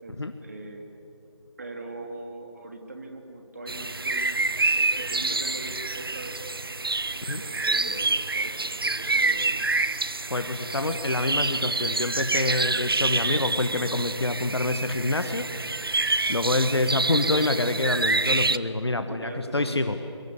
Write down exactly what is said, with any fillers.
Ujú. Este, pero ahorita mismo como todavía no estoy, o sea, ahorita tengo diez cosas Ujú. pendientes, ¿sabes? Este, Joder, pues estamos en la misma situación. Yo empecé, de hecho mi amigo fue el que me convenció de apuntarme a ese gimnasio, luego él se desapuntó y me quedé quedando yo solo, pero digo, mira, pues ya que estoy, sigo.